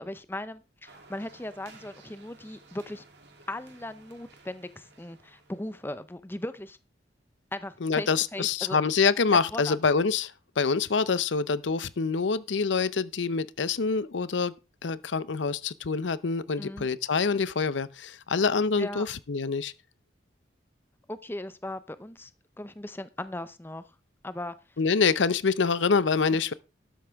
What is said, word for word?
Aber ich meine, man hätte ja sagen sollen, okay, nur die wirklich allernotwendigsten Berufe, wo die wirklich einfach Ja, face to das face, das also haben sie ja gemacht. Also, bei hervorragend uns bei uns war das so, da durften nur die Leute, die mit Essen oder, äh, Krankenhaus zu tun hatten und die Mhm. Polizei und die Feuerwehr. Alle anderen Ja. durften ja nicht. Okay, das war bei uns, glaube ich, 'n bisschen anders noch, aber Ne, ne, kann ich mich noch erinnern, weil meine Schw